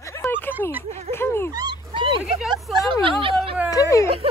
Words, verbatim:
Wait, come here, come here, come here. You can go slap all over. Come here.